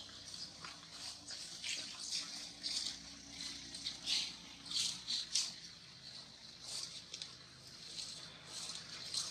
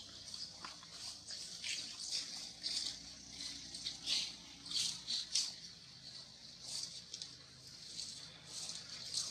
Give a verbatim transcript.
(no speech)